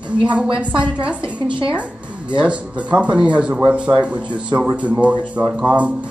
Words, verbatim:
Do you have a website address that you can share? Yes, the company has a website, which is silverton mortgage dot com.